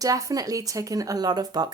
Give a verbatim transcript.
definitely ticking a lot of boxes.